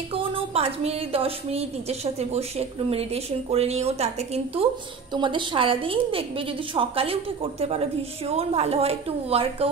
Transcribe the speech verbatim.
কোনো পাঁচ মিনিট দশ মিনিট নিজের সাথে বসে একটু মেডিটেশন করে নিও, তাতে কিন্তু তোমাদের সারাদিন দেখবে যদি সকালে উঠে করতে পারো ভীষণ ভালো হয়। একটু ওয়ার্কআউট